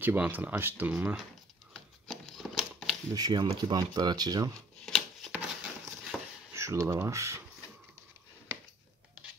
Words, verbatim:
İki bantını açtım mı? Şimdi şu yanındaki bantları açacağım. Şurada da var.